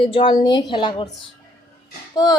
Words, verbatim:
জল নিয়ে খেলা করছে।